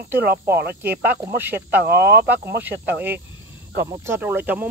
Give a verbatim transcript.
từ lò bỏ là chị bác cũng mất sẽ tờ bác cũng mất sẽ tờ ấy còn một giờ rồi cho